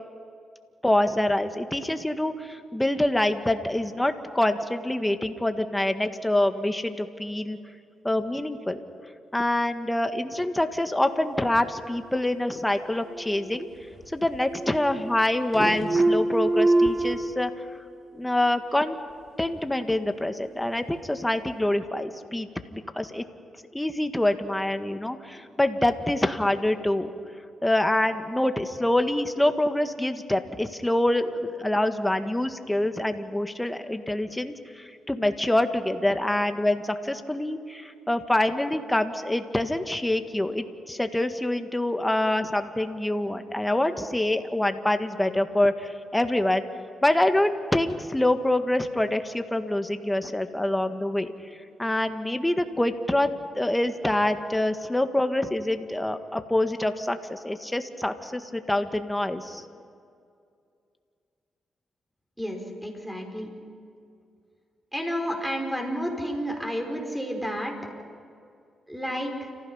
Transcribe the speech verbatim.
pause arise. It teaches you to build a life that is not constantly waiting for the ni- next uh, mission to feel uh, meaningful. And uh, instant success often traps people in a cycle of chasing. So the next uh, high, while slow progress teaches uh, uh, contentment in the present. And I think society glorifies speed because it's easy to admire, you know, but depth is harder to uh, and notice. Slowly slow progress gives depth. It slow allows values, skills and emotional intelligence to mature together. And when successfully uh, finally comes, it doesn't shake you, it settles you into uh, something you want. And I won't say one path is better for everyone, but I don't think slow progress protects you from losing yourself along the way. And maybe the quick truth uh, is that uh, slow progress isn't uh, opposite of success. It's just success without the noise. You know, and one more thing I would say that, like